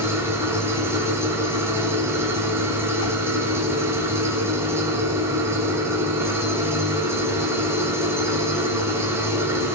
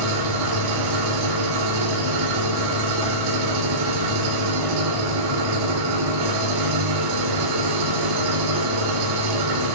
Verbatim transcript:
(no speech)